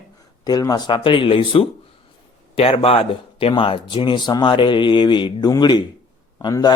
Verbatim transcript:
તેલમાં સાતળી લઈશું. ત્યારબાદ તેમાં ઝીણી સમારેલી એવી ડુંગળી, અંદાજ